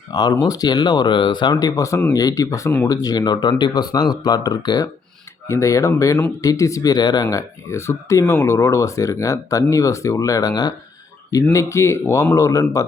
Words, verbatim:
Almost எல்லாம் ஒரு seventy percent eighty percent முடிஞ்சுங்க. இன்னும் டுவெண்ட்டி பர்சன்ட் தான் பிளாட் இருக்குது. இந்த இடம் வேணும். டிடிசிபி ரேராங்க. சுற்றியுமே உங்களுக்கு ரோடு வசதி இருக்குங்க. தண்ணி வசதி உள்ள இடங்க. இன்றைக்கி ஓமலூர்லன்னு பார்த்து